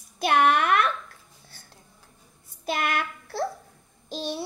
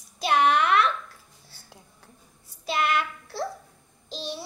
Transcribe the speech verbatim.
stack stack in